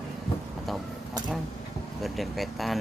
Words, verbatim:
atau apa berdempetan